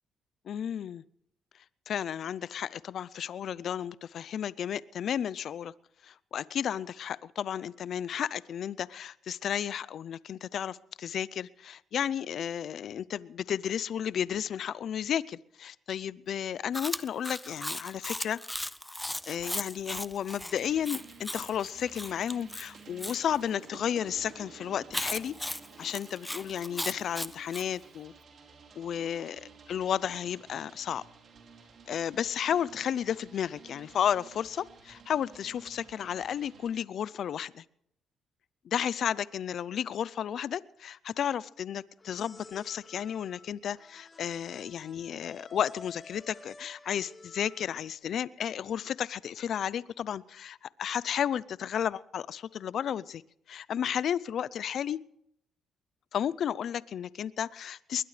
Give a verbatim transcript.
إمم. فعلًا عندك حق طبعًا في شعورك ده، وأنا متفهمة جما تمامًا شعورك، وأكيد عندك حق، وطبعًا أنت من حقك إن أنت تستريح أو إنك أنت تعرف تذاكر، يعني آآ أنت بتدرس واللي بيدرس من حقه إنه يذاكر. طيب آه، أنا ممكن أقول لك يعني على فكرة، آآ يعني هو مبدئيًا أنت خلاص ساكن معاهم، وصعب إنك تغيّر السكن في الوقت الحالي، عشان أنت بتقول يعني داخل على امتحانات و والوضع هيبقى صعب. آآ بس حاول تخلّي ده في دماغك، يعني في أقرب فرصة حاول تشوف سكن على الأقل يكون ليك غرفة لوحدك. ده هيساعدك إن لو ليك غرفة لوحدك هتعرف ت إنك تضبّط نَفْسك يعني، وإنك أنت آآ يعني آآ وقت مذاكرتك عايز تذاكر، عايز تنام، آآ غرفتك هتقفلها عليك، وطبعًا ه هتحاول تتغلّب على الأصوات اللي برّه وتذاكر. أمّا حاليًا في الوقت الحالي فممكن أقول لك إنك أنت تس